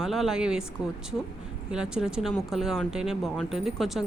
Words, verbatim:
అలా అలాగే వేసుకోవచ్చు. ఇలా చిన్న చిన్న ముక్కలుగా ఉంటేనే బాగుంటుంది. కొంచెం